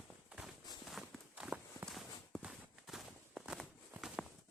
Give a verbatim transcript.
(no speech)